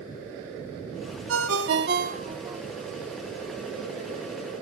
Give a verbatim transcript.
(no speech)